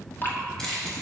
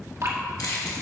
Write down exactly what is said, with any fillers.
(no speech)